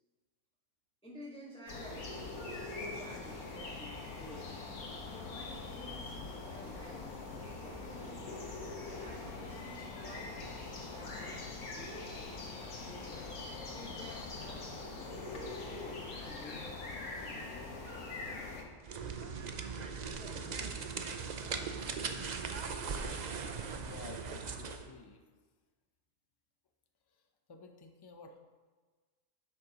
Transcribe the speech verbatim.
Intelligence and ability combined can be growth. So my skills and ability and combined can be growth. So intelligence and ability can be So I've been thinking about